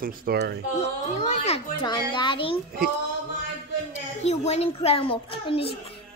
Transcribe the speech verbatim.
Some story. Oh he wasn't done, Daddy. Oh my goodness. He went incredible. And his